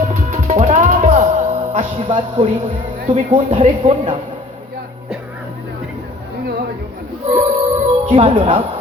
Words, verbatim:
প্রণাম আশীর্বাদ করি। তুমি কোন ধারে কোন না কি হলো না?